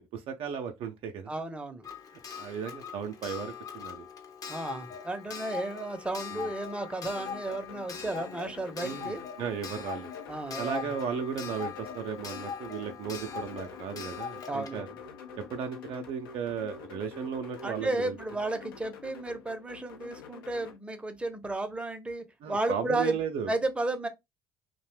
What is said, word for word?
పుస్తకాలు అవన్నీ ఉంటాయి గదా! అవునవును. ఆ విధంగా సౌండ్ పై వరకొచ్చిందది. ఆ! వెంటనే ఏమి ఆ సౌండు, ఏమి ఆ కథ అని ఎవరైనా వచ్చారా మాస్టర్ బయటికి? ఆ! ఎవరు రాలేదు. ఆ! అలాగే రాలేదు. వాళ్ళు గూడా నా వెంటొస్తారేమో అన్నట్టు వీళ్ళకి నో చెప్పడం నాకు రాదు గదా! ఇంకా అవును. చెప్పడానికి రాదు. ఇంకా రిలేషన్‌లో ఉన్నట్టు అంటే వాళ్ళకి ఇప్పుడు తెలుసు. వాళ్ళకి చెప్పి మీరు పర్మిషన్ తీసుకుంటే మీకొచ్చిన ప్రాబ్లమ్ ఏంటి? ఆ! వాళ్ళు కూడా ప్రాబ్లమ్ ఏం లేదు. అయితే పద